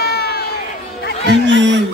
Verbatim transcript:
Tuy nhiên